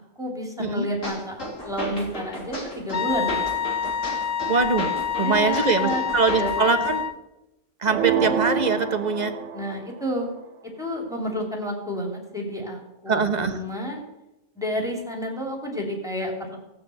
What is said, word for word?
Aku bisa Mhm. ngelihat mata lawan lintang aja tuh tiga bulan Kak. Waduh, Iya lumayan juga ya, iya, maksudnya kalau di sekolah gara-gara kan hampir tiap hari ya ketemunya. Nah itu, itu memerlukan waktu banget sih di aku Heeh di heeh. rumah, dari sana tuh aku jadi kayak per